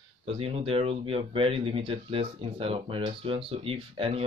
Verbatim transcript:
because you know there will be a very limited place inside of my restaurant. So if any